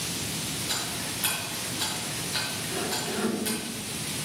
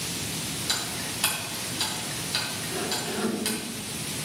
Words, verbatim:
(no speech)